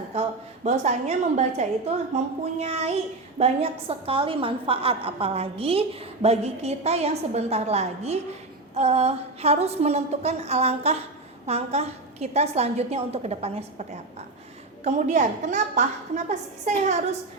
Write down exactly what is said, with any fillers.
Kalau bahwasanya membaca itu mempunyai banyak sekali manfaat, apalagi bagi kita yang sebentar lagi uh, harus menentukan langkah-langkah kita selanjutnya untuk kedepannya seperti apa. Kemudian kenapa? Kenapa sih saya harus